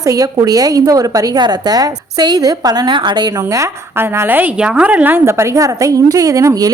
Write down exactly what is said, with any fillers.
செய்யக்கூடிய இந்த ஒரு பரிகாரத்தை செய்து பலனை அடையணுங்க. அதனால யாரெல்லாம் இந்த பரிகாரத்தை இன்றைய தினம்